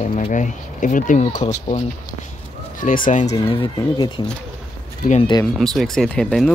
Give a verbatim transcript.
My guy, everything will correspond. Play signs and everything. Look at him. Look at them. I'm so excited. I know.